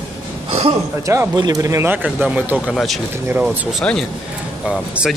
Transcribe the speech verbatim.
Хотя были времена, когда мы только начали тренироваться у Сани,